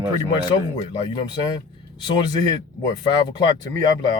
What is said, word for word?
pretty much over with. Like, you know what I'm saying? As soon as it hit, what, five o'clock to me, I'd be like,